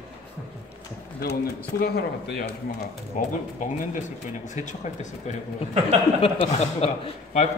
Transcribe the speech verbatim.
근데 오늘 소다 사러 갔더니 아줌마가 먹을, 먹는 데 쓸 거냐고 세척할 때 쓸 거냐고 와이프가